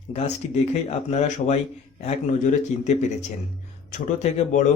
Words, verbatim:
গাছটি দেখেই আপনারা সবাই এক নজরে চিনতে পেরেছেন। ছোট থেকে বড়